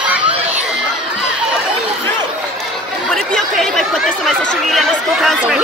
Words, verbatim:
Would it be okay if I put this on my social media and just go downstairs?